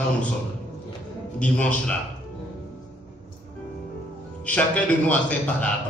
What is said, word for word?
nous sommes. Dimanche là. Chacun de nous a fait par là.